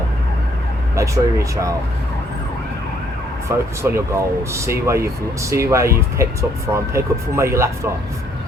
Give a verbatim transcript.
Make sure you reach out. Focus on your goals. See where you've see where you've picked up from. Pick up from where you left off.